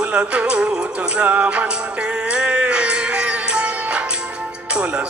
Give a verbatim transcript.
తులదూచుదామంటే తులసి